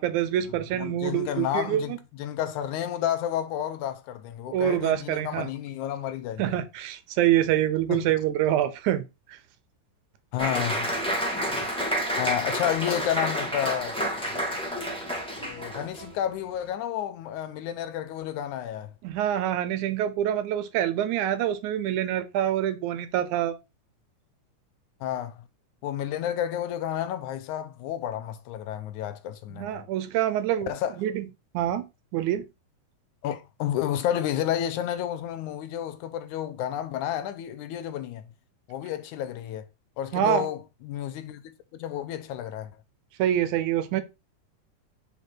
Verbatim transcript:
का दस बीस परसेंट वो मूड जिनका उसी नाम के जिन, ऊपर जिनका सरनेम उदास है वो आपको और उदास कर देंगे, वो और कहेंगे उदास जीने का करेंगे। मन ही नहीं हो रहा, मर ही जाएंगे। हाँ सही है, सही है, बिल्कुल सही बोल रहे हो आप। हाँ हाँ। अच्छा ये क्या नाम है का, हनी सिंह का भी वो है ना, वो मिलेनियर करके वो जो गाना आया है। हाँ हाँ, हनी सिंह का पूरा मतलब उसका एल्बम ही आया था, उसमें भी मिलियनर था और एक बोनीता था। हाँ वो मिलियनर करके वो जो गाना है ना भाई साहब, वो बड़ा मस्त लग रहा है मुझे आजकल सुनने हाँ में। उसका मतलब ऐसा वीडियो, हाँ बोलिए। उ- उ- उसका जो विजुअलाइजेशन है, जो उसमें मूवी जो उसके ऊपर जो गाना बनाया है ना, वी, वीडियो जो बनी है, वो भी अच्छी लग रही है। और उसके जो हाँ म्यूजिक म्यूजिक सब कुछ है वो भी अच्छा लग रहा है। सही है, सही है उसमें।